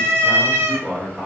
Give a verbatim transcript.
Now you are